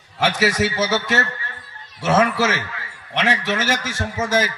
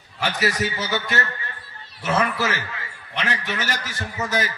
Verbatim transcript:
আজকে সেই পদক্ষেপ গ্রহণ করে অনেক জনজাতি সম্প্রদায়